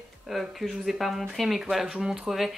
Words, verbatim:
euh, que je vous ai pas montré mais que voilà, je vous montrerai